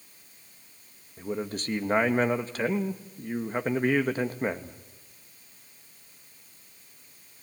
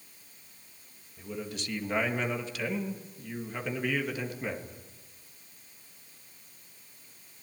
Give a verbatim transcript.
They would have deceived nine men out of ten. You happen to be the tenth man.